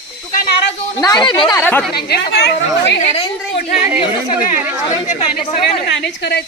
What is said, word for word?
तू काय नाराज होऊ नको. नाही मी नाराज नाही. सगळ्यांना मॅनेज करायचं.